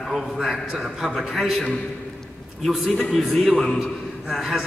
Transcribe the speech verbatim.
of that uh, publication, you'll see that New Zealand uh, has